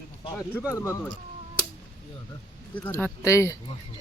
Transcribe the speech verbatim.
아, 들어가는 맛도. 잣대.